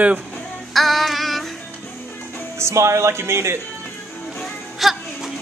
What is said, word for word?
Um. Smile like you mean it.